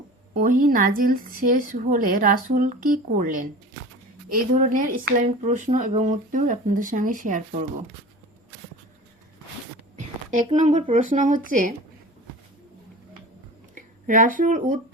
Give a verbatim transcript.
ওহী নাজিল শেষ হলে রাসূল কি করলেন? এই ধরনের ইসলামিক প্রশ্ন এবং উত্তর আপনাদের সঙ্গে শেয়ার করব। এক নম্বর প্রশ্ন হচ্ছে রাসূল